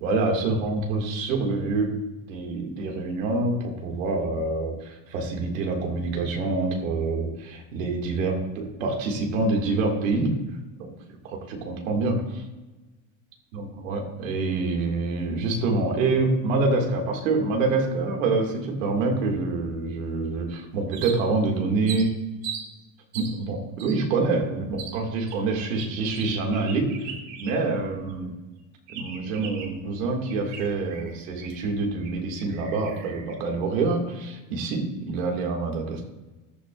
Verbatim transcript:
Voilà, se rendre sur le lieu des, des réunions pour pouvoir euh, faciliter la communication entre euh, les divers participants de divers pays. Donc, je crois que tu comprends bien. Donc, ouais, et justement, et Madagascar, parce que Madagascar, euh, si tu permets que je, je- je- bon, peut-être avant de donner, bon, oui, je connais, bon, quand je dis je connais, je suis, j'y suis jamais allé, mais euh, j'ai mon cousin qui a fait ses études de médecine là-bas après le baccalauréat, ici, il est allé à Madagascar.